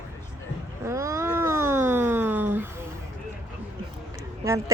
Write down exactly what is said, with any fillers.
Mm. Gante.